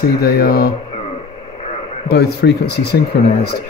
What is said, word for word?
See, they are both frequency synchronized.